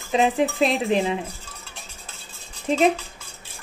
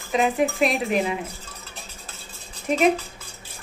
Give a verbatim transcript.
इस तरह से फेंट देना है, ठीक है।